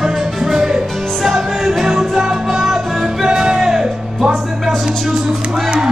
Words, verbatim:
Seven Hills out by the bay, Boston, Massachusetts, please.